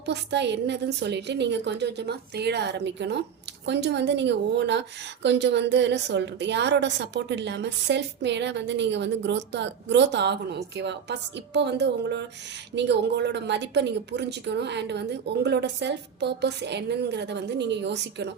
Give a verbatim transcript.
ஆப்போசிட்டாக என்னதுன்னு சொல்லிட்டு நீங்கள் கொஞ்சம் கொஞ்சமாக தேட ஆரம்பிக்கணும். கொஞ்சம் வந்து நீங்கள் ஓனாக கொஞ்சம் வந்து என்ன சொல்கிறது, யாரோட சப்போர்ட் இல்லாமல் செல்ஃப் மேடாக வந்து நீங்கள் வந்து க்ரோத் க்ரோத் ஆகணும். ஓகேவா? ஃபஸ்ட் இப்போ வந்து உங்களோட நீங்கள் உங்களோட மதிப்பை நீங்கள் புரிஞ்சுக்கணும். அண்ட் வந்து உங்களோட செல்ஃப் பர்பஸ் என்னங்கிறத வந்து நீங்கள் யோசிக்கணும்.